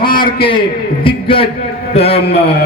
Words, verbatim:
के दिग्गज